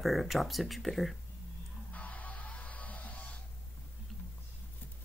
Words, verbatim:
of Drops of Jupiter.